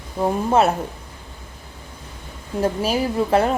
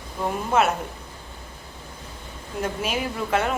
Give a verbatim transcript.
ரொம்ப அழகு. இந்த நேவி ப்ளூ கலர்